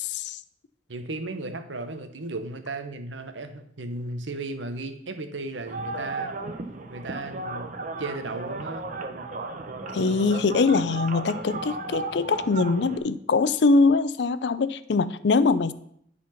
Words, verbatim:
Nhiều khi mấy người hát rờ, mấy người tuyển dụng người ta nhìn nhìn xê vê mà ghi ép pê tê là người ta người ta chê từ đầu luôn đó. thì thì ý là người ta cái cái cái cái cách nhìn nó bị cổ xưa á sao tao không biết, nhưng mà nếu mà mày